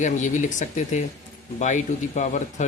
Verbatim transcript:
हम ये भी लिख सकते थे by two the power third